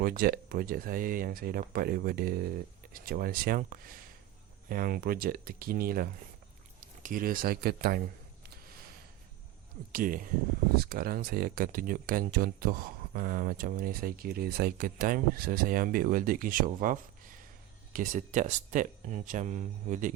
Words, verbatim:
projek projek saya yang saya dapat daripada Encik Wan Siang, yang projek terkini lah, kira cycle time. Okey, sekarang saya akan tunjukkan contoh uh, macam mana saya kira cycle time. So saya ambil welded Kirchhoff valve. Okey, setiap step macam welded